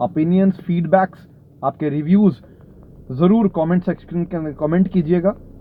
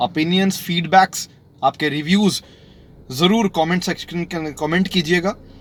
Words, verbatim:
Opinions, feedbacks, आपके reviews ज़रूर comment section के कमेंट कीजिएगा।